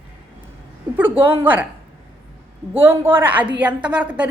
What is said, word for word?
ఇప్పుడు గోంగూర గోంగూర అది ఎంతవరకు